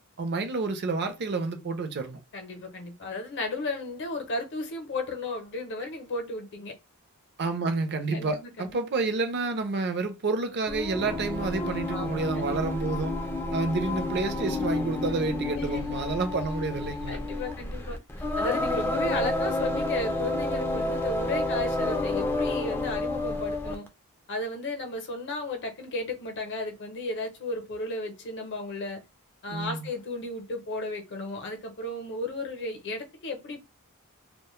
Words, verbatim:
அவன் மைண்ட்ல ஒரு சில வார்த்தைகள வந்து போட்டு வச்சிரணும். கண்டிப்பா, கண்டிப்பா. அதாவது நடுவுல வந்து ஒரு கருத்தூசியும் போட்டுறணும் அப்டின்ற மாரி நீங்க போட்டு விட்டீங்க. ஆமாங்க. கண்டிப்பா. கண்டிப்பா, கண்டிப்பா. அப்பப்போ இல்லன்னா நம்ம வெறும் பொருளுக்காக எல்லா டைமும் அதே பண்ணிட்டு இருக்க முடியாது. அவன் வளரும்போதும், அ திடீர்னு PlayStation வாங்கி குடுத்தா தான் வேட்டி கட்டுவான். அதெல்லாம் பண்ண முடியாது இல்லைங்களா? கண்டிப்பா, கண்டிப்பா. அதாவது நீங்க ரொம்பவே அழகா சொன்னீங்க. குழந்தைகளுக்கு வந்து இந்த உடை கலாச்சாரத்த எப்படி வந்து அறிமுகப்படுத்தணும்? அத வந்து நம்ம சொன்னா அவங்க டக்குன்னு கேட்டுக்க மாட்டாங்க. அதுக்கு வந்து ஏதாச்சும் ஒரு பொருள வச்சு நம்ம அவங்கள அ ம். ஆசைய தூண்டி விட்டு போட வைக்கணும். அதுக்கப்புறம் ஒரு ஒரு இடத்துக்கு எப்படி